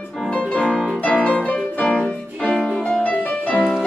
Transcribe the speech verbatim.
(no speech)